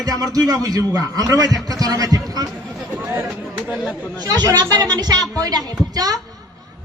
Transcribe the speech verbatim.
আমার দুই বাপ হইছে বুগা আমরা ভাই একটা তোরা ভাই একটা শ্বশুর আব্বারে মানে সাপ কই রাখে বুঝছো